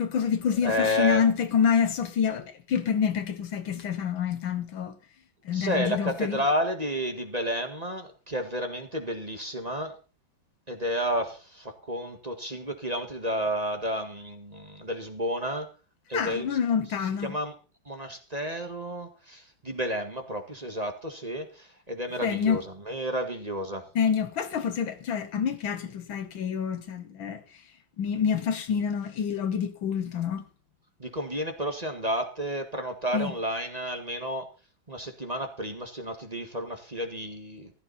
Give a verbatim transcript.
qualcosa di così affascinante eh, come Hagia Sofia, vabbè, più per me perché tu sai che Stefano non è tanto per andare in c'è la giro per... cattedrale di, di Belém che è veramente bellissima ed è a, fa conto, cinque chilometri da, da, mm, da Lisbona ed Ah, è, non si lontano. chiama Monastero di Belém proprio, sì, esatto, sì, ed è Segno. meravigliosa, meravigliosa. Segno. Questa potrebbe, cioè a me piace, tu sai che io, cioè, eh, mi, mi affascinano i luoghi di culto, no? Vi conviene però se andate prenotare Sì. online almeno una settimana prima, se no ti devi fare una fila di